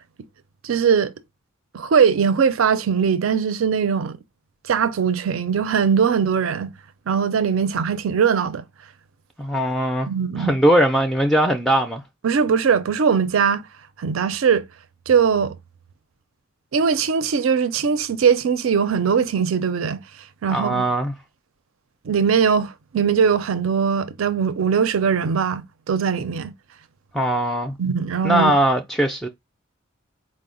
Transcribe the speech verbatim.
就是会也会发群里，但是是那种家族群，就很多很多人，然后在里面抢，还挺热闹的。哦，嗯，很多人吗？你们家很大吗？不是不是不是我们家很大，是就因为亲戚就是亲戚接亲戚，有很多个亲戚，对不对？然后啊，里面有里面就有很多，在五五六十个人吧，都在里面。哦，嗯，然后那确实，